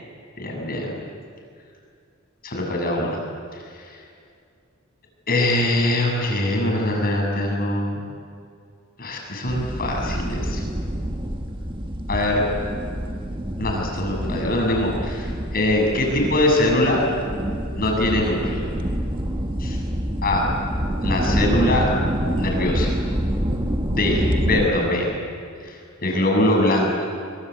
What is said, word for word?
Bien, bien. Solo falta una. Eh, ok, voy a tratar de darte algo. Es que son fáciles. A ver, no, esto es muy fácil. Lo tengo. Eh, ¿qué tipo de célula no tiene núcleo? A. La célula nerviosa. D. Perdón, B. El glóbulo blanco.